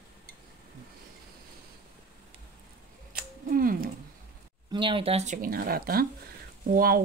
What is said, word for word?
Mm. Ia uitați ce bine arată. Wow!